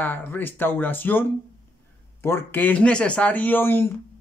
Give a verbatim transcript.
restauración, porque es necesario